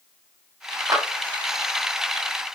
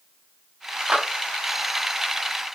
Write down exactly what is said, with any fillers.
(no speech)